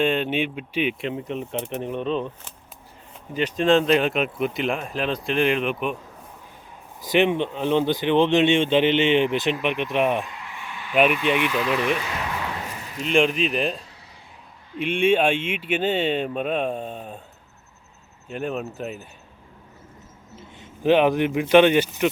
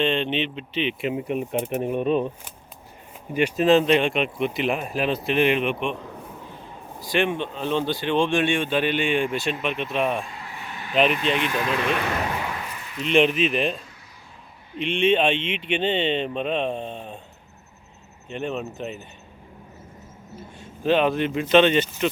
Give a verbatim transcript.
ನೀರು ಬಿಟ್ಟು ಕೆಮಿಕಲ್ ಕಾರ್ಖಾನೆಗಳವರು ಇದು ಎಷ್ಟು ದಿನ ಅಂತ ಹೇಳೋಕ್ಕೆ ಗೊತ್ತಿಲ್ಲ, ಎಲ್ಲರೂ ಸ್ಥಳೀಯರು ಹೇಳಬೇಕು. ಸೇಮ್ ಅಲ್ಲೊಂದು ಸರಿ ಓಬ್ನಳ್ಳಿ ದಾರಿಯಲ್ಲಿ ಬೆಸೆಂಟ್ ಪಾರ್ಕ್ ಹತ್ರ ಯಾವ ರೀತಿ ಆಗಿದೆ ನೋಡಿ, ಇಲ್ಲಿ ಹರಿದಿದೆ, ಇಲ್ಲಿ ಆ ಈಟ್ಗೆ ಮರ ಎಲೆ ಮಾಡ್ತಾ ಇದೆ. ಅದು ಬಿಡ್ತಾರೋ ಎಷ್ಟು